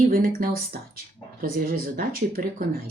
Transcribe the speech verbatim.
і виникне остача. Розв'яжи задачу і переконайся.